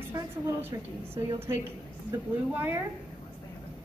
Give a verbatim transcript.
This part's a little tricky. So you'll take the blue wire